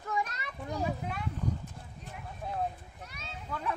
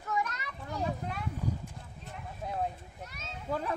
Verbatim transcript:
Por lo más plano. Por lo